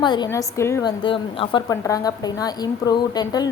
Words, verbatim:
மாதிரியான ஸ்கில் வந்து ஆஃபர் பண்ணுறாங்க அப்படின்னா இம்ப்ரூவ் டென்டல்